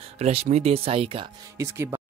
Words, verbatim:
रश्मि देसाई का। इसके बाद